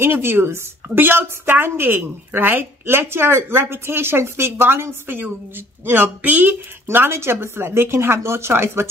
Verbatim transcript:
interviews. Be outstanding, right? Let your reputation speak volumes for you. You know, be knowledgeable so that they can have no choice but